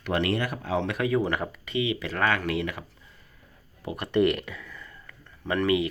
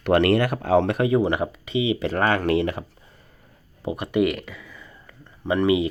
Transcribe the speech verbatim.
ตัวนี้นะครับเอาไม่ค่อยอยู่นะครับที่เป็นล่างนี้นะครับปกติมันมี